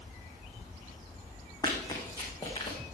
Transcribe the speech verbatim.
(no speech)